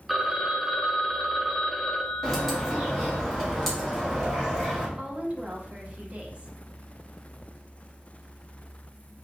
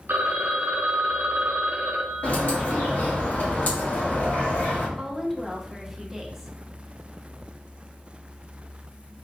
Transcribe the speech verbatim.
All went well for a few days.